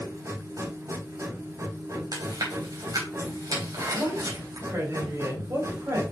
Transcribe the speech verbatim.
What? Fred Henriette, what? Fred?